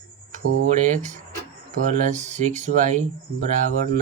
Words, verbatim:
four x plus six Y बराबर